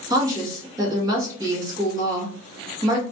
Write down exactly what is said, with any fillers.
Conscious that there must be a school law, Mark